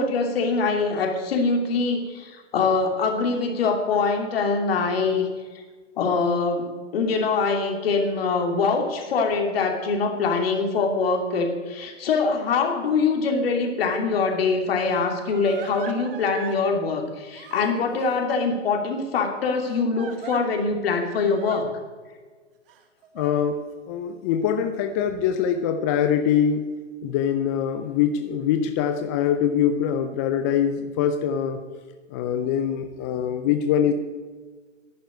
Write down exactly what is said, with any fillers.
what you're saying. I absolutely uh, agree with your point, and I, uh, you know, I can uh, vouch for it that you know planning for work. It, so, how do you generally plan your day? If I ask you, like, how do you plan your work, and what are the important factors you look for when you plan for your work? uh, uh, Important factor just like a priority, then uh, which which task I have to give uh, prioritize first, uh, uh, then uh, which one is